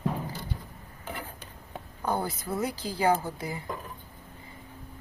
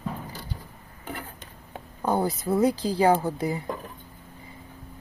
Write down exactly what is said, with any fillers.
А ось великі ягоди